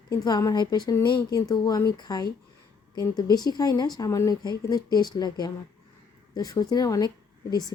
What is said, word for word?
কিন্তু আমার high pressure নেই, কিন্তু ও আমি খাই, কিন্তু বেশি খাই না, সামান্যই খাই, কিন্তু টেস্ট লাগে আমার। তো সজনের অনেক রেসিপি